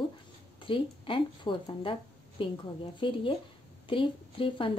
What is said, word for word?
Three and four फंदा pink हो गया। फिर ये थ्री थ्री फंदा